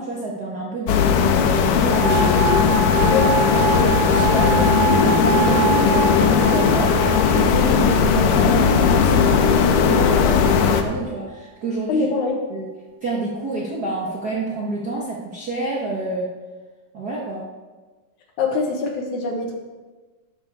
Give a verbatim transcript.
Tu vois, ça te permet un peu de... Qu'aujourd'hui, faire des cours et tout, bah, faut quand même prendre le temps, ça coûte cher. Euh... Voilà quoi. Après, c'est sûr que c'est jamais trop.